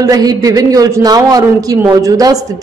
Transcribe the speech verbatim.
रही विभिन्न योजनाओं और उनकी मौजूदा स्थिति